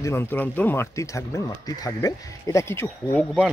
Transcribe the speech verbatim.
দিন অন্তর অন্তর মারতেই থাকবেন মারতেই থাকবেন এটা কিছু হোক বা